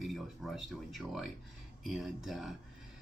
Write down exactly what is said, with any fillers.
videos for us to enjoy. And uh,